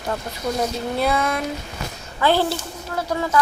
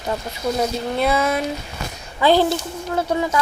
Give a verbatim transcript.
Tapos ko na din yan. Ay, hindi ko pa pala ito